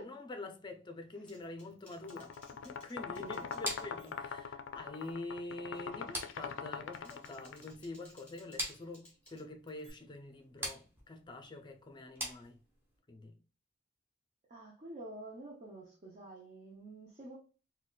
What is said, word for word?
Non per l'aspetto, perché mi sembravi molto matura. Quindi per quello. Hai di Wattpad, qualcosa, mi consigli qualcosa? Io ho letto solo quello che poi è uscito in libro cartaceo, che è Come anima umani. Quindi Ah, quello non lo conosco, sai. Mm, Seguo